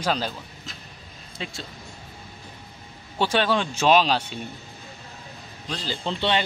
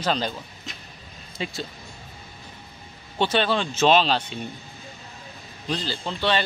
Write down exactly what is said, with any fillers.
দেখো দেখছো কোথাও এখনো জং আসেনি, বুঝলে? কোন তো